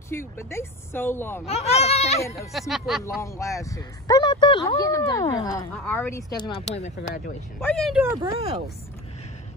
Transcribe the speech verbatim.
cute, but they so long. I'm not a fan of super long lashes. They're not that long. I'm getting them done for her. I already scheduled my appointment for graduation. Why you ain't do her brows?